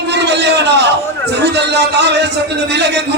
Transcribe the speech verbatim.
ചെറുതല്ലാത്ത ആവേശത്തിന് നിലകെ